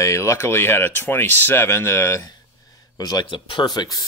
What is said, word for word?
I luckily had a twenty-seven. Uh, was like the perfect